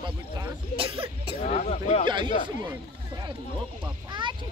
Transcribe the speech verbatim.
bagulho tá. E aí, mano? Tá louco, papai.